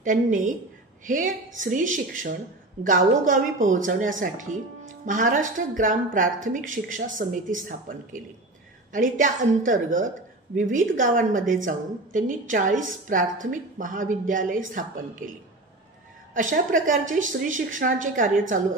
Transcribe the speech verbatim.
त्यांनी हे स्त्री शिक्षण गावोगावी पोहोचवण्यासाठी महाराष्ट्र ग्राम प्राथमिक शिक्षा समिती स्थापन केली आणि त्या अंतर्गत विविध गावांमध्ये जाऊन त्यांनी चाळीस प्राथमिक महाविद्यालये स्थापन केली. अशा प्रकारचे स्त्री शिक्षणाचे कार्य चालू